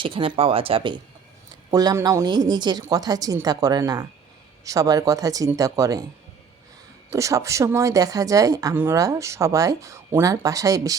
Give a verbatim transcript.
সেখানে পাওয়া যাবে। বললাম না, উনি নিজের কথা চিন্তা করে না, সবার কথা চিন্তা করে। তো সব সময় দেখা যায় আমরা সবাই ওনার বাসায় বেশি